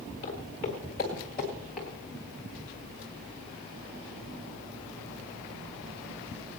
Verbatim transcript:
(no speech)